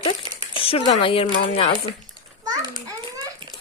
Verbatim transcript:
Şuradan ayırmam lazım. Bak anne.